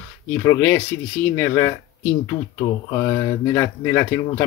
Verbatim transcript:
i progressi di Sinner in tutto, eh, nella, nella tenuta